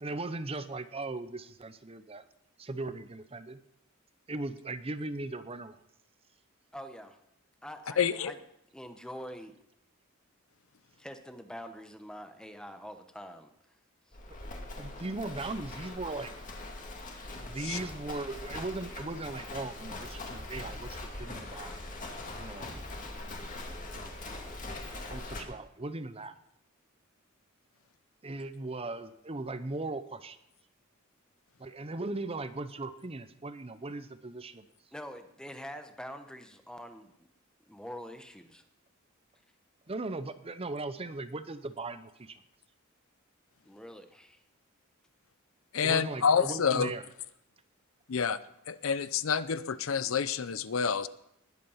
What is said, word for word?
And it wasn't just like, oh, this is sensitive that somebody were going to get offended. It was like giving me the runaround. Oh, yeah. I, I, I enjoy testing the boundaries of my A I all the time. These weren't boundaries. These were like, these were, it wasn't, it wasn't like, oh, you know, this is an A I. What's the thing about, you know, homosexuality? It wasn't even that. It was, it was like moral questions. Like, and it wasn't even like, what's your opinion? It's what, you know, what is the position of this? No, it, it has boundaries on moral issues. No, no, no, but no, what I was saying is like, what does the Bible teach us? Really? And like, also, yeah, and it's not good for translation as well.